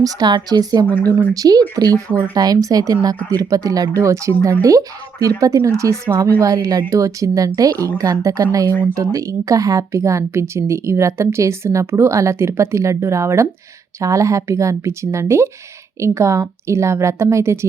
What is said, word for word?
Start చేసే ముందు నుంచి త్రీ ఫోర్ టైమ్స్ అయితే నాకు తిరుపతి లడ్డు వచ్చిందండి. తిరుపతి నుంచి స్వామివారి లడ్డు వచ్చిందంటే ఇంకా అంతకన్నా ఏముంటుంది, ఇంకా హ్యాపీగా అనిపించింది. ఈ వ్రతం చేస్తున్నప్పుడు అలా తిరుపతి లడ్డు రావడం చాలా హ్యాపీగా అనిపించిందండి. ఇంకా ఇలా వ్రతం అయితే